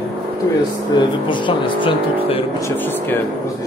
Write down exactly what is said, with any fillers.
Tu jest wypożyczalnia sprzętu, tutaj robicie wszystkie